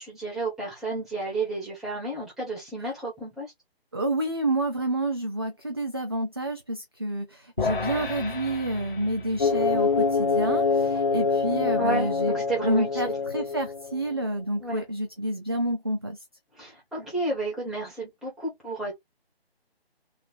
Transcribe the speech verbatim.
Tu dirais aux personnes d'y aller les yeux fermés, en tout cas de s'y mettre au compost? Oh oui, moi vraiment je vois que des avantages parce que j'ai bien réduit, heu, mes déchets au quotidien et puis, heu, bah, Ouais, donc j'ai c'était vraiment une terre utile. très fertile, heu, donc ouais, Ouais. j'utilise bien mon compost. OK, bah, écoute merci beaucoup pour, heu